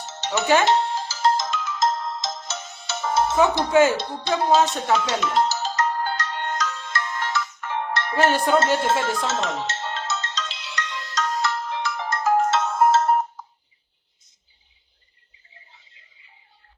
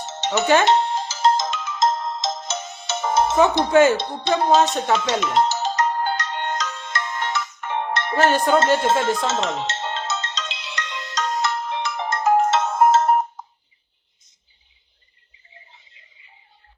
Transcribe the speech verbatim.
Ok? Faut couper. Coupez-moi cet appel. Oui, je serai obligé de te faire descendre là.